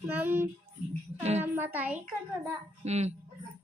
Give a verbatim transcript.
Ma'am, namatay ka na. Hmm.